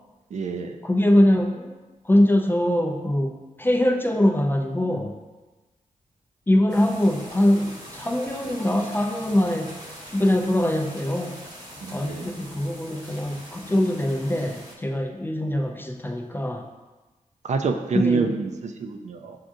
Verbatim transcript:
예, 그게 그냥 건져서 그 폐혈증으로 가가지고 입원하고 한 삼 개월인가 사 개월 만에 그냥 돌아가셨어요. 아, 그래서 그거 보니까 그냥 걱정도 되는데 제가 유전자가 비슷하니까 가족 병력이 있으시군요.